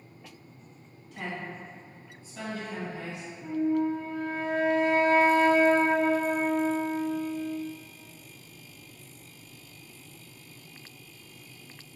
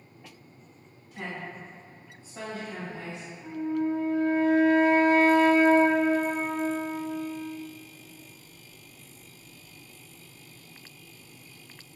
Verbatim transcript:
ten. Expand your camera base.